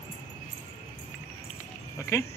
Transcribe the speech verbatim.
Okay.